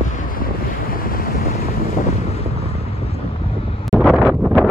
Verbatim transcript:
(no speech)